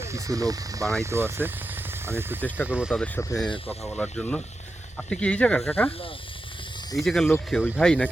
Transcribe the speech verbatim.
কিছু লোক বানাইতেও আছে, আমি একটু চেষ্টা করবো তাদের সাথে কথা বলার জন্য। আপনি কি এই জায়গার কাকা? এই জায়গার লোককে ওই ভাই নাকি?